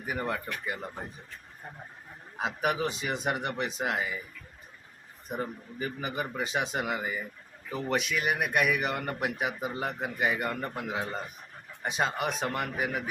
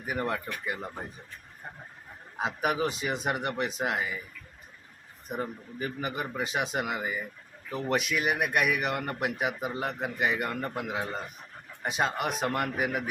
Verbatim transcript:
तिने वाटप केला पाहिजे. आत्ता जो सी एस आरचा पैसा आहे तर उदयनगर प्रशासनाने तो वशिलेने काही गावांना पंच्याहत्तर लाख आणि काही गावांना पंधरा लाख अशा असमानतेनं